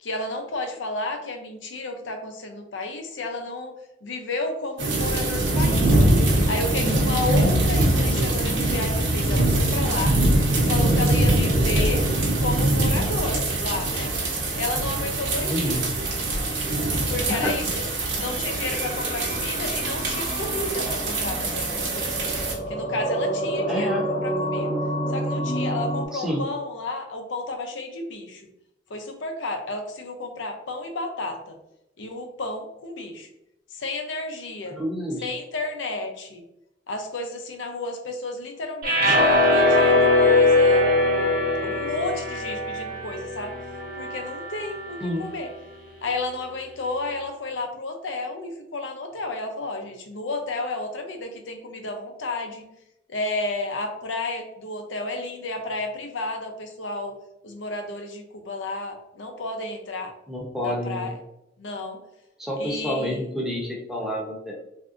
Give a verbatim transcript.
que ela não pode falar que é mentira o que está acontecendo no país se ela não viveu como um morador do país. Aí eu peguei uma outra influenciadora de viagem que fez ela para lá, falou que ela ia viver como morador lá, né? Ela não aguentou por isso, porque era isso, não tinha dinheiro para comprar comida e não tinha comida. Que no caso ela tinha dinheiro para comprar comida, só que não tinha. Ela comprou Sim. um pão lá, o pão tava cheio de bicho. Foi super caro. Ela conseguiu comprar pão e batata. E o pão com bicho. Sem energia. Hum. Sem internet. As coisas assim na rua, as pessoas literalmente pedindo coisa. Um monte de gente pedindo coisa, sabe? Porque não tem o que hum. comer. Aí ela não aguentou, aí ela foi lá pro hotel e ficou lá no hotel. Aí ela falou, ó, oh, gente, no hotel é outra vida. Aqui tem comida à vontade. É, a praia do hotel é linda e a praia é privada. O pessoal... Os moradores de Cuba lá não podem entrar não na podem, praia. Não. Só o pessoal e... mesmo, turista, que estão lá no hotel.